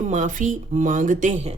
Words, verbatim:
माफ़ी मांगते हैं।